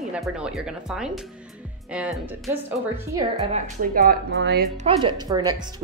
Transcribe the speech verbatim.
You never know what you're gonna find. And just over here, I've actually got my project for next week.